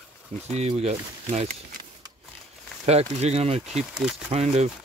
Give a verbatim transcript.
You can see we got nice packaging. I'm going to keep this kind of